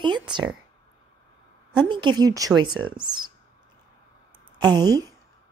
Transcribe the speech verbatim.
answer. Let me give you choices. A,